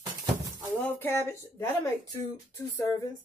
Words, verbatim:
I love cabbage. That'll make two two servings.